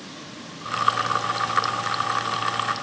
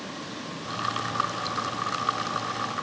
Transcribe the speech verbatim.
(no speech)